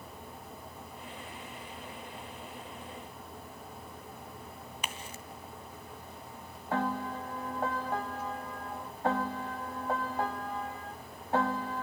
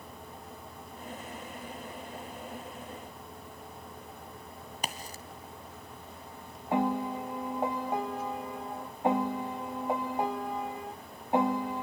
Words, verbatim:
(no speech)